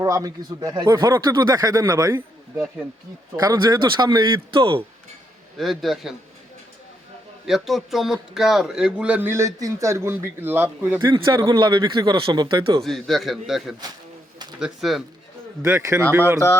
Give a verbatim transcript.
আমি কিছু দেখাই, ওই ফরকটা একটু দেখাই দেন না ভাই। দেখেন কি, কারণ যেহেতু সামনে ঈদ তো, এই দেখেন এত চমৎকার, এগুলা নিলেই তিন চার গুণ লাভ করে, তিন চার গুণ লাভে বিক্রি করা সম্ভব, তাই তো? জি দেখেন দেখেন দেখছেন দেখেন।